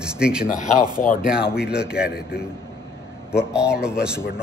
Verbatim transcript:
distinction of how far down we look at it, dude. But all of us were